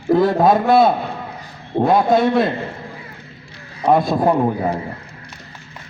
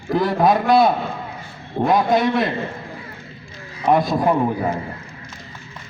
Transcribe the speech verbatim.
ये धरना वाकई में असफल हो जाएगा।